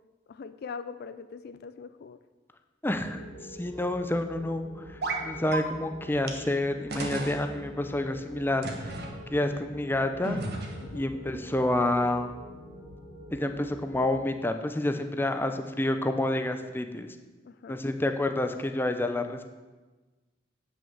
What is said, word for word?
Ay, ¿qué hago para que te sientas mejor? Sí, no, o sea, uno no, no sabe cómo qué hacer. Imagínate, a mí me pasó algo similar, que es con mi gata y empezó a, ella empezó como a vomitar, pues ella siempre ha, ha sufrido como de gastritis. No Ajá. sé si te acuerdas que yo a ella la, res-